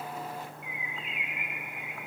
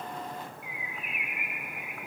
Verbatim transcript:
(no speech)